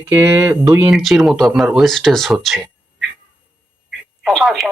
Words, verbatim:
থেকে দুই ইঞ্চির মতো আপনার ওয়েস্টেজ হচ্ছে।